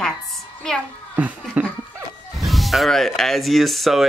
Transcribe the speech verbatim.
Cats. Meow. All right, as you saw